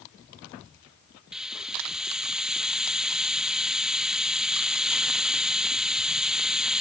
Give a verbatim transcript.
(no speech)